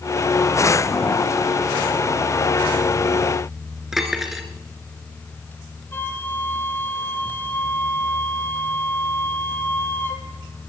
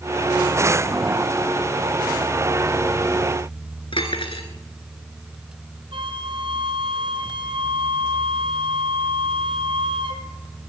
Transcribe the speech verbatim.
(no speech)